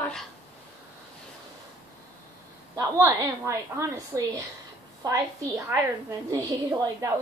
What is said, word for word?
That one, and like honestly, five feet higher than me. Like that was